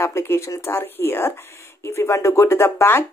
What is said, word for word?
applications are here. If you want to go to the back